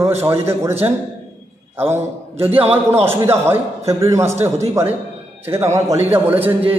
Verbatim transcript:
সহযোগিতা করেছেন এবং যদি আমার কোনো অসুবিধা হয় ফেব্রুয়ারি মাসটা হতেই পারে, সেক্ষেত্রে আমার কলিগরা বলেছেন যে